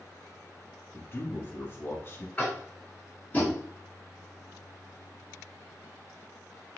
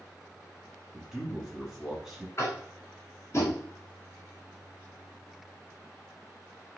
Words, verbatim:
could do with your flux.